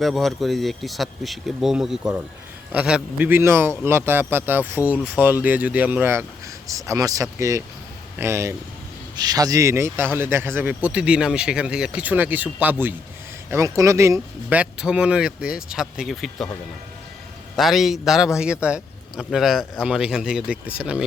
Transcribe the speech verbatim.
ব্যবহার করি যে একটি ছাদ কৃষিকে বহুমুখীকরণ, অর্থাৎ বিভিন্ন লতা পাতা ফুল ফল দিয়ে যদি আমরা আমার ছাদকে সাজিয়ে নেই তাহলে দেখা যাবে প্রতিদিন আমি সেখান থেকে কিছু না কিছু পাবই এবং কোনো দিন ব্যর্থ মনের ছাদ থেকে ফিরতে হবে না। তারই ধারাবাহিকতায় আপনারা আমার এখান থেকে দেখতেছেন আমি